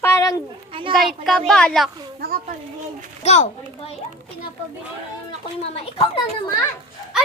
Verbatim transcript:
Parang ano, galit ka, balak. Makapag-go. Pinapabili na naman ako ni Mama. Ikaw na naman.